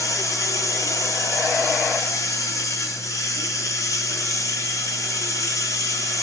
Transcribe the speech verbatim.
(no speech)